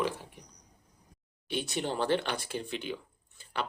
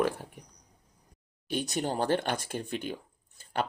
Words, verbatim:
করে থাকে। এই ছিল আমাদের আজকের ভিডিও।